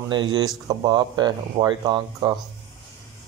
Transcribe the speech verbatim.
हमने ये इसका बाप है वाइट आंख का।